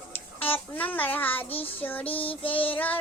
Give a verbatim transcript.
এক নম্বর হাদিস শরীফের